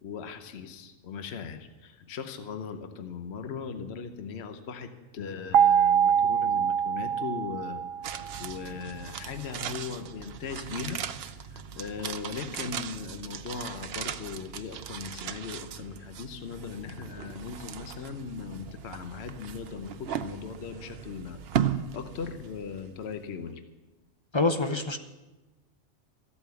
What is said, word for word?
وأحاسيس ومشاعر. الشخص خاضها لأكتر من مرة لدرجة إن هي أصبحت آه، مكنونة من مكنوناته و- وحاجة هو بيمتاز بيها. آه، ولكن الموضوع برضه ليه أكتر من سيناريو وأكتر من حديث، ونقدر إن إحنا ننزل مثلا نتفق على ميعاد نقدر نخوض في الموضوع ده بشكل أكتر. آه، أنت رأيك إيه يا وليد؟ خلاص مفيش مشكلة.